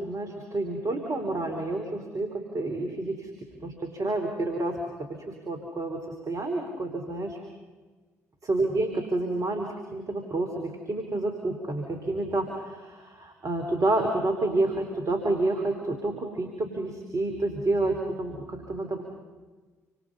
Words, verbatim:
Знаешь, устаю не только морально, я уже устаю как-то и физически, потому что вчера я вот первый раз как-то почувствовала такое вот состояние какое-то, знаешь, целый день как-то занимались какими-то вопросами, какими-то закупками, какими-то э, туда, туда поехать, туда поехать, то, то купить, то привезти, то сделать, потом как-то надо